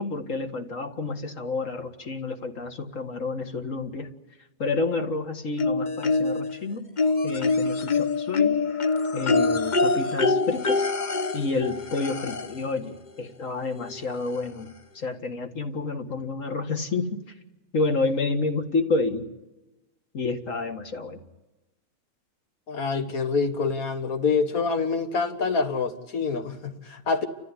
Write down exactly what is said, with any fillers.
porque le faltaba como ese sabor a arroz chino, le faltaban sus camarones, sus lumpias, pero era un arroz así, lo más parecido a arroz chino, eh, tenía su chop suey, eh, papitas fritas y el pollo frito, y oye, estaba demasiado bueno, o sea, tenía tiempo que no comía un arroz así, y bueno, hoy me di mi gustico y, y estaba demasiado bueno. Ay, qué rico, Leandro. De hecho, a mí me encanta el arroz chino. ¿A ti